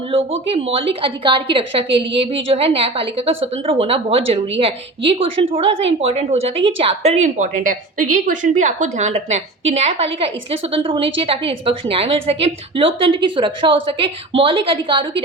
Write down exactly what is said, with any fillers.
लोगों के मौलिक अधिकार की रक्षा के लिए भी जो है न्यायपालिका का स्वतंत्र होना बहुत जरूरी है। ये क्वेश्चन थोड़ा सा इंपॉर्टेंट हो जाता है, ये चैप्टर ही इंपॉर्टेंट है, तो ये क्वेश्चन भी आपको ध्यान रखना है कि न्यायपालिका इसलिए स्वतंत्र होनी चाहिए ताकि निष्पक्ष न्याय मिल सके, लोकतंत्र की सुरक्षा हो सके, मौलिक अधिकारों की